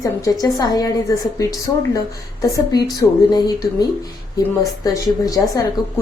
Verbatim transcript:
चमच्याच्या सहाय्याने जसं पीठ सोडलं तसं पीठ सोडूनही तुम्ही ही मस्त अशी भज्यासारखं